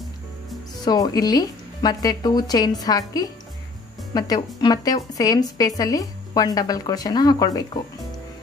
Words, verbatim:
So ಇಲ್ಲಿ ಮತ್ತೆ two chains ಹಾಕಿ ಮತ್ತೆ ಮತ್ತೆ ಸೇಮ್ ಸ್ಪೇಸಲ್ಲಿ ಒನ್ ಡಬಲ್ ಕ್ರೋಶೆನ ಹಾಕೊಳ್ಬೇಕು.